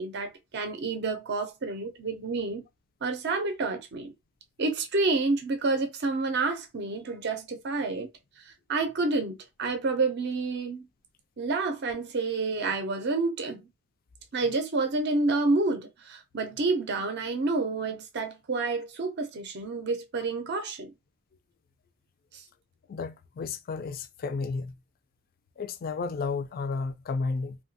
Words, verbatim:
that can either cooperate with me or sabotage me. It's strange because if someone asked me to justify it, I couldn't. I probably laugh and say I wasn't, I just wasn't in the mood. But deep down, I know it's that quiet superstition whispering caution. That whisper is familiar. It's never loud or uh, commanding.